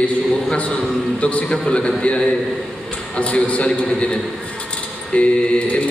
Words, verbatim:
Sus hojas son tóxicas por la cantidad de ácido oxálico que tienen. Eh,